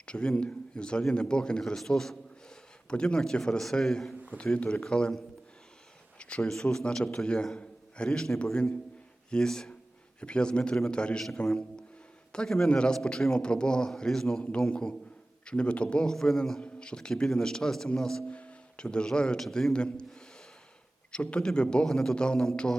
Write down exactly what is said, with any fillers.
що він і взагалі не Бог і не Христос, подібно як ті фарисеї, котрі дорікали, що Ісус начебто є грішний, бо Він їсть і п'є з митарями та грішниками. Так і ми не раз почуємо про Бога різну думку, що нібито Бог винен, що такі біди нещастя в нас, чи в державі, чи де-інде, що то ніби Бог не додав нам чого.